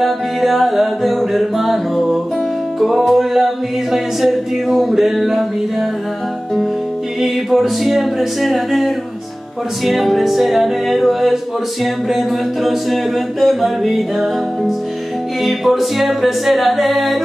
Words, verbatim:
La mirada de un hermano, con la misma incertidumbre en la mirada, y por siempre serán héroes, por siempre serán héroes, por siempre nuestros héroes de Malvinas, y por siempre serán héroes.